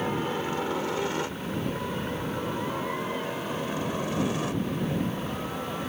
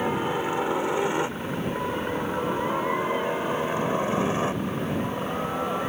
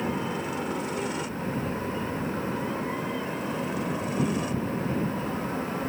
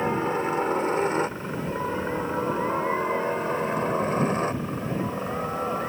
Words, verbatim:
(no speech)